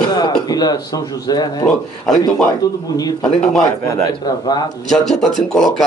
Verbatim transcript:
A Vila São José, né? Pronto. Além do mais. Tudo bonito. Além do mais. É verdade. Já está sendo colocado.